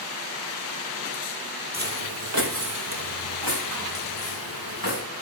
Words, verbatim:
(no speech)